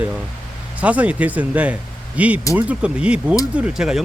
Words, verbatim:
사성이 돼 있었는데 이 몰드 겁니다. 이 몰드를 제가